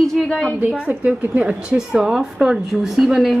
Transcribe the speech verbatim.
लीजिएगा। आप देख सकते हो कितने अच्छे सॉफ्ट और जूसी बने हैं।